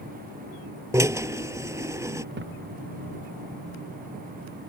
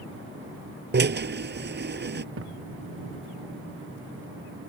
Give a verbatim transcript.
(no speech)